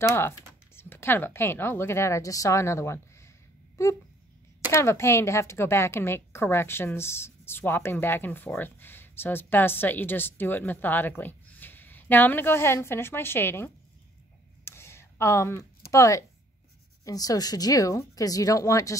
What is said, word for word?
off. It's kind of a pain. Oh, look at that. I just saw another one. Boop. It's kind of a pain to have to go back and make corrections, swapping back and forth. So it's best that you just do it methodically. Now I'm going to go ahead and finish my shading. Um, but, and so should you, because you don't want just